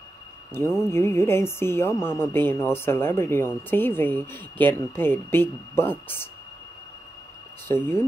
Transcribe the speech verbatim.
You, you, you didn't see your mama being no celebrity on T V, getting paid big bucks. So you